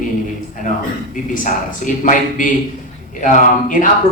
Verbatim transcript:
ano, B P Sara. So it might be um, inappropriate